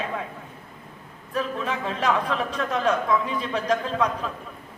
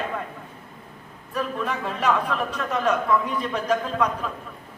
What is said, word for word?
जर गुन्हा घडला असं लक्षात आलं कॉग्निझेबल दखलपात्र